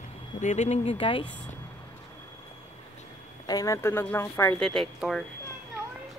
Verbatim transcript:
Naririnig nyo guys? Ay natunog ng fire detector.